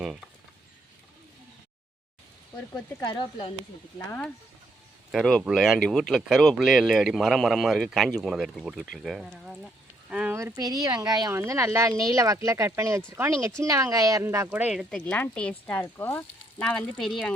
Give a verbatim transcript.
ஒரு கொத்து கருவேப்பிலை வந்து சேர்த்துக்கலாம். கருவேப்பிலை ஏன்டி வீட்டில் கருவேப்பிலையே இல்லையாடி, மரம் மரமாக இருக்குது, காஞ்சி போனதை எடுத்து போட்டுக்கிட்டு இருக்கு. பரவாயில்ல. ஒரு பெரிய வெங்காயம் வந்து நல்லா நெய்யில் வக்கில் கட் பண்ணி வச்சுருக்கோம். நீங்கள் சின்ன வெங்காயம் இருந்தால் கூட எடுத்துக்கலாம், டேஸ்ட்டாக இருக்கும். நான் வந்து பெரிய வெங்காயம்